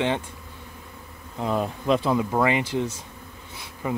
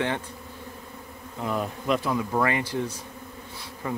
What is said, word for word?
uh, left on the branches from